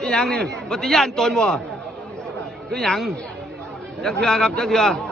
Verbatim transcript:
นี่ยังนี่ปฏิญาณตนบ่คือหยังจักเทื่อครับจักเทื่อ